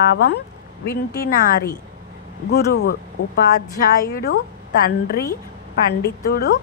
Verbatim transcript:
భావం వింటినారి. గురువు ఉపాధ్యాయుడు, తండ్రి పండితుడు,